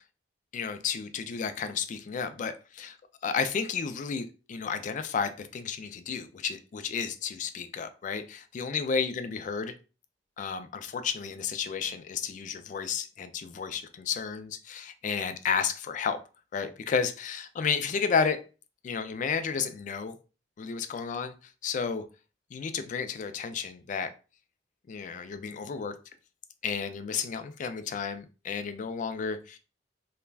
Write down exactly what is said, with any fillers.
you know, to to do that kind of speaking up. But uh, I think you really, you know, identified the things you need to do, which is which is to speak up, right? The only way you're going to be heard, um, unfortunately, in this situation, is to use your voice and to voice your concerns and ask for help, right? Because, I mean, if you think about it, you know, your manager doesn't know really what's going on, so you need to bring it to their attention that you know you're being overworked and you're missing out on family time and you're no longer